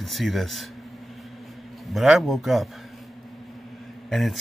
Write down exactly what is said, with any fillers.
see this, but I woke up and it's